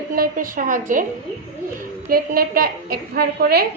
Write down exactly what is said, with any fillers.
plate নাইফের সাহায্যে plate নাইফটা এক ভার করে